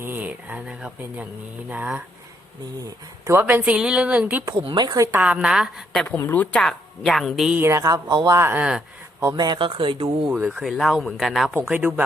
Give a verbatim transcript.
นี่นะครับเป็นอย่างนี้นะนี่ถือว่าเป็นซีรีส์เรื่องหนึ่งที่ผมไม่เคยตามนะแต่ผมรู้จักอย่างดีนะครับเพราะว่าเออเพราะแม่ก็เคยดูหรือเคยเล่าเหมือนกันนะผมเคยดูแบบ